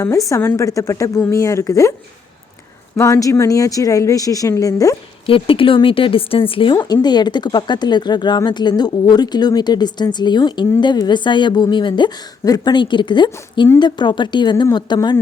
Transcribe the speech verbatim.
சமன்படுத்தப்பட்ட பூமியாக இருக்குது. வாஞ்சி மணியாச்சி ரயில்வே ஸ்டேஷன்லேருந்து எட்டு கிலோமீட்டர் டிஸ்டன்ஸ்லேயும் இந்த இடத்துக்கு பக்கத்தில் இருக்கிற கிராமத்துலேருந்து ஒரு கிலோமீட்டர் டிஸ்டன்ஸ்லேயும் இந்த விவசாய பூமி வந்து விற்பனைக்கு இருக்குது. இந்த ப்ராப்பர்ட்டி வந்து மொத்தமாக